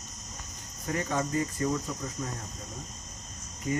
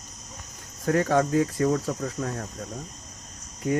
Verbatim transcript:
sir एक अगदी एक शेवटचा प्रश्न आहे आपल्याला की